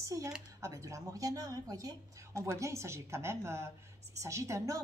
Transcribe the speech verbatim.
Hein? Ah ben de la Moriana, vous hein, voyez. On voit bien, il s'agit quand même, euh, il s'agit d'un homme.